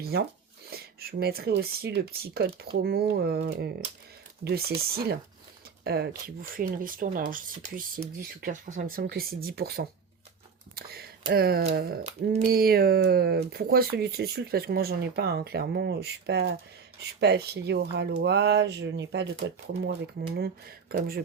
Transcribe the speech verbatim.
bien. Je vous mettrai aussi le petit code promo euh, de Cécile euh, qui vous fait une ristourne. Alors, je ne sais plus si c'est dix ou quinze pour cent, il me semble que c'est dix pour cent. Euh, mais euh, pourquoi celui de Cécile? Parce que moi, j'en ai pas, hein, clairement. Je ne suis pas... Je suis pas affiliée au Raloa, je n'ai pas de code promo avec mon nom comme je